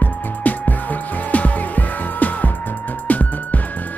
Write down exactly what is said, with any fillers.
(no speech)